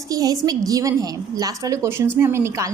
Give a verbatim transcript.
की है, इसमें गिवन है, लास्ट वाले क्वेश्चंस में हमें निकालना